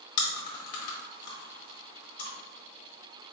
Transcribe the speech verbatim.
(no speech)